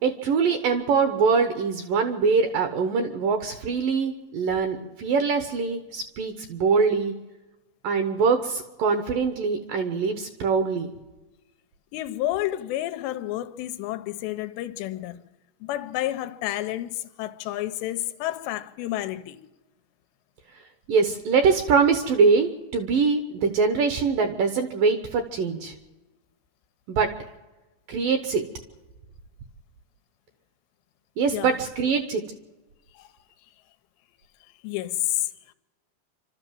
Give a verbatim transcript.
A truly empowered world is one where a woman walks freely, learns fearlessly, speaks boldly, and works confidently and lives proudly. A world where her worth is not decided by gender, but by her talents, her choices, her fa- humanity. Yes, let us promise today to be the generation that doesn't wait for change, but creates it. Yes, Yeah, but creates it. yes.